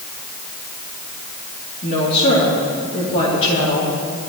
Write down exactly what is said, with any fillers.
"No, sir," replied the child.